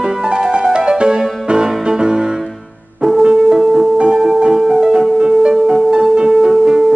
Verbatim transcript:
(no speech)